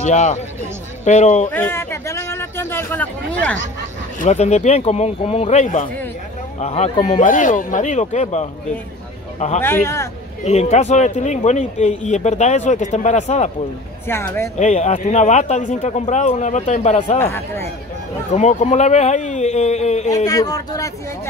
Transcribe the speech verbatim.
Ya, pero... Espérate, te lo lo atiende ahí con la comida. Lo atiende bien, como un, como un rey, va. Sí. Ajá, como marido, marido, ¿qué va? Sí. Ajá, y, y en caso de Tilín, bueno, y, y es verdad eso de que está embarazada, pues. Sí, a ver. Ella, hasta una bata dicen que ha comprado, una bata embarazada. Ajá, ¿cómo, cómo la ves ahí? Eh, eh, eh, Esta gordura sí, ella.